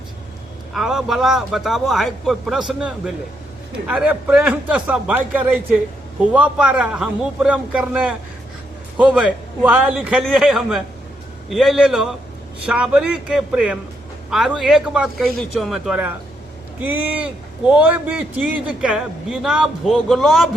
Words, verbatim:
आवा भला बतावो है कोई प्रश्न भेले? अरे प्रेम तो सब भाई करे छे, हुआ पारा हमू प्रेम करने होवे वह लिखलिए हमें। ये ले लो साबरी के प्रेम। आरु एक बात कह दी चो मैं तोरा कि कोई भी चीज के बिना भोगलो